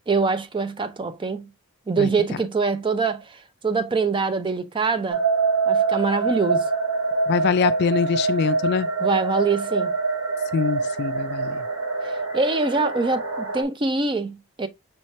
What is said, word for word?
Eu acho que vai ficar top, hein? E do Vai jeito que ficar. tu é toda, toda prendada, delicada, vai ficar maravilhoso. Vai valer a pena o investimento, né? Vai valer sim. Sim, sim, vai valer. Ei, eu já, eu já tenho que ir.